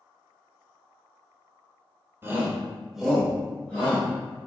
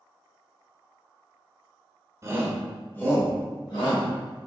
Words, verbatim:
Ah, oh, ah.